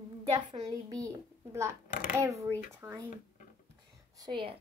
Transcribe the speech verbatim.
definitely be black every time. So yeah.